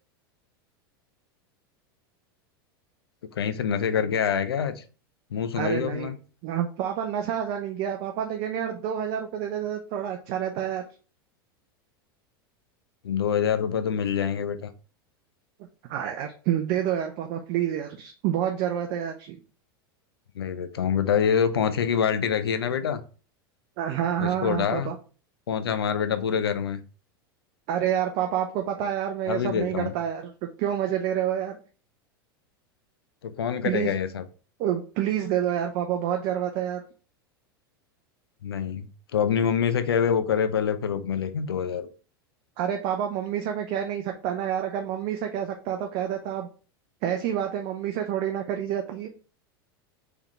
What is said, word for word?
तो कहीं से नशे करके आया है क्या आज? मुंह सुंघाई अरे दो नहीं। अपना। हाँ, पापा नशा ऐसा नहीं किया, पापा ने कहने यार दो हजार रुपये दे देते तो थोड़ा अच्छा रहता है यार। दो हजार रुपये तो मिल जाएंगे बेटा। हाँ यार, दे दो यार पापा प्लीज यार, बहुत जरूरत है यार। नहीं देता हूँ बेटा। ये जो पोंछे की बाल्टी रखी है ना बेटा, हाँ हाँ इसको हाँ उठा, पापा। पोंछा मार बेटा पूरे घर में। अरे यार पापा आपको पता है यार मैं ये अभी सब नहीं देता करता हूँ। यार, तो क्यों मजे ले रहे हो यार। तो कौन करेगा प्लीज, ये सब? प्लीज दे दो यार पापा, बहुत जरूरत है यार। नहीं, तो अपनी मम्मी से कह दे वो करे पहले, फिर वो मिलेंगे दो हजार। अरे पापा मम्मी से मैं कह नहीं सकता ना यार, अगर मम्मी से कह सकता तो कह देता। अब ऐसी बातें मम्मी से थोड़ी ना करी जाती है।